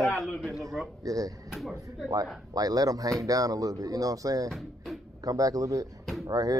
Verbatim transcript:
A little bit, little bro. Yeah. Like, like let them hang down a little bit. You know what I'm saying? Come back a little bit. Right here.